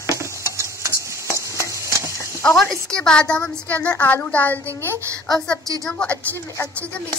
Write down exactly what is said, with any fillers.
और इसके बाद हम इसके अंदर आलू डाल देंगे और सब चीज़ों को अच्छे अच्छे से मिक्स